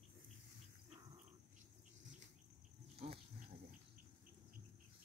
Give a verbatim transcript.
(no speech)